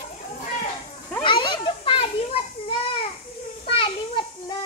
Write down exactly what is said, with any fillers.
अरे तू पाणी वतलं पाणी वतलं